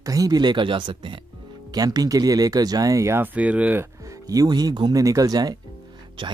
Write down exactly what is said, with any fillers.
कहीं भी लेकर जा सकते हैं। कैंपिंग के लिए लेकर जाएं या फिर यूं ही घूमने निकल जाएं,